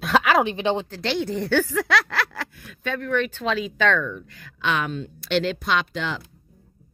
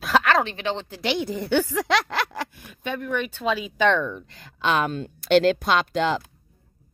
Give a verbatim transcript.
I don't even know what the date is. February twenty-third. Um, and it popped up